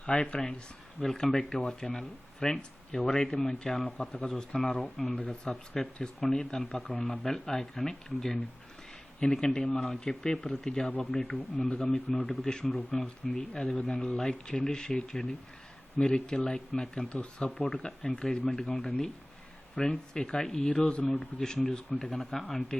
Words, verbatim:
Hi friends, welcome back to our channel. Friends, ఎవరైతే మన channel కొత్తగా చూస్తున్నారో ముందుగా సబ్స్క్రైబ్ చేసుకోండి, దాని పక్కన ఉన్న బెల్ ఐకాన్ని క్లిక్ చేయండి. ఎందుకంటే మనం చెప్పే ప్రతి జాబ్ అప్డేటు ముందుగా మీకు నోటిఫికేషన్ రూపంలో వస్తుంది. అదేవిధంగా లైక్ చేయండి, షేర్ చేయండి. మీరు ఇచ్చే లైక్ నాకు ఎంతో సపోర్ట్గా, ఎంకరేజ్మెంట్గా ఉంటుంది. ఫ్రెండ్స్, ఇక ఈరోజు నోటిఫికేషన్ చూసుకుంటే కనుక అంటే